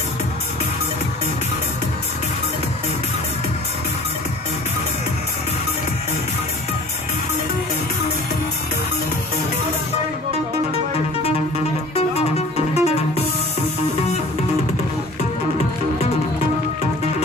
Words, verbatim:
(no speech)